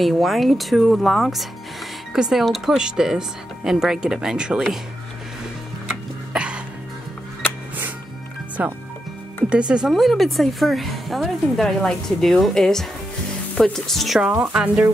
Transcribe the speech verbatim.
Why two locks? Because they'll push this and break it eventually. So this is a little bit safer. Another thing that I like to do is put straw under